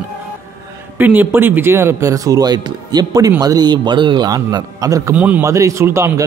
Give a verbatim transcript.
பின் எப்படி விஜயநகர பேரரசு உருவாயிற்று, எப்படி மதுரையை வடுகர்கள் ஆண்டனர், அதற்கு முன் மதுரை சுல்தான்கள்